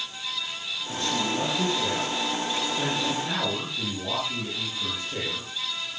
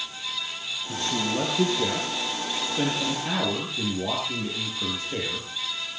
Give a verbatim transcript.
She left his desk, spent an hour in washing the apron chair,